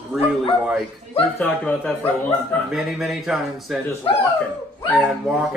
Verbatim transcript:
really like. We've talked about that for a long time. Many, many times. And just walking. And walking.